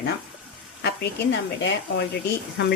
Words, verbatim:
അപ്പോഴേക്കും നമ്മുടെ ഓൾറെഡി നമ്മൾ